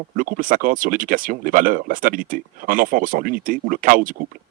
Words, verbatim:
Le couple s'accorde sur l'éducation, les valeurs, la stabilité. Un enfant ressent l'unité ou le chaos du couple.